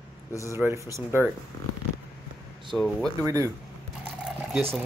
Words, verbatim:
This is ready for some dirt. So what do we do? Get some